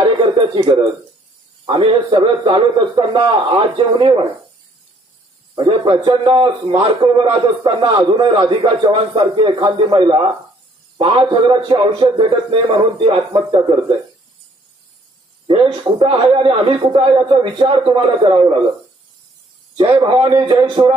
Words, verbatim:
कार्यकर्त्याची गरज. आम्ही हे सगळं चालवत असताना आज जे उणीव आहे म्हणजे प्रचंड मार्क उभं राहत असताना अजूनही राधिका चव्हाण सारखी एखादी महिला पाच हजाराची औषध भेटत नाही म्हणून ती आत्महत्या करते. देश कुठं आहे आणि आम्ही कुठं आहे याचा विचार तुम्हाला करावा लागेल. जय भवानी, जय शिवराय.